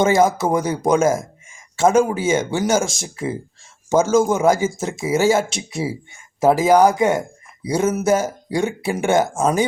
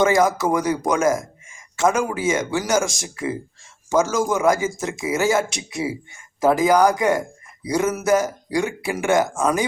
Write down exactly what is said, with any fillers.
முறையாக்குவது போல கடவுளுடைய விண்ணரசுக்கு, பரலோக ராஜ்யத்திற்கு, இறையாட்சிக்கு தடையாக இருந்த இருக்கின்ற அனை